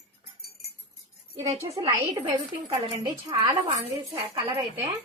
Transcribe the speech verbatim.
ఇది వచ్చేసి light baby pink colour అండి, చాలా బాగుంది కలర్ అయితే.